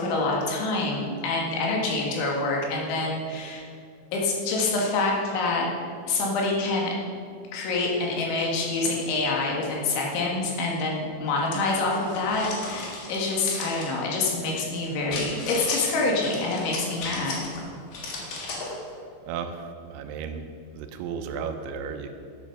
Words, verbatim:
put a lot of time and energy into our work, and then it's just the fact that somebody can create an image using A I within seconds and then monetize off of that. It just, I don't know, it just makes me very, it's discouraging and it makes me mad. Well, I mean, the tools are out there. You